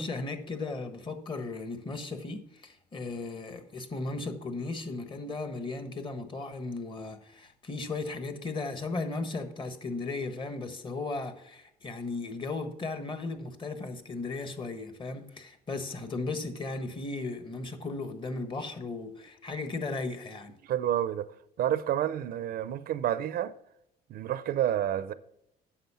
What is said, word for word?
ممشى هناك كده بفكر نتمشى فيه. آه، اسمه ممشى الكورنيش. المكان ده مليان كده مطاعم وفي شوية حاجات كده شبه الممشى بتاع اسكندرية، فاهم؟ بس هو يعني الجو بتاع المغرب مختلف عن اسكندرية شوية، فاهم؟ بس هتنبسط يعني، في ممشى كله قدام البحر وحاجة كده رايقة يعني. حلو أوي ده. تعرف كمان آه، ممكن بعديها نروح كده